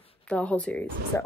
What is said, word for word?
the whole series. So